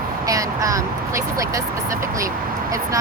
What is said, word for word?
And um, places like this specifically, it's not